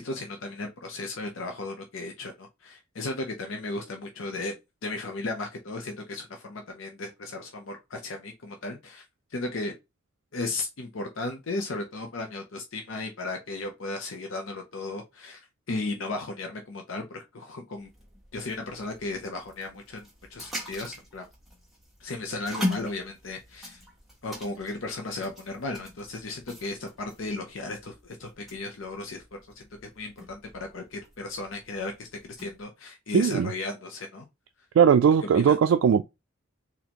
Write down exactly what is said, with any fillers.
sino también el proceso, el trabajo duro que he hecho, ¿no? Eso es lo que también me gusta mucho de, de mi familia, más que todo, siento que es una forma también de expresar su amor hacia mí como tal. Siento que es importante, sobre todo para mi autoestima y para que yo pueda seguir dándolo todo y no bajonearme como tal, porque como- como- yo soy una persona que se bajonea mucho en muchos sentidos, en plan, si me sale algo mal, obviamente o como cualquier persona se va a poner mal, ¿no? Entonces yo siento que esta parte de elogiar estos, estos pequeños logros y esfuerzos, siento que es muy importante para cualquier persona en general que esté creciendo y Sí, desarrollándose, ¿no? claro, en ¿Tú qué todo, en todo opinas? caso, como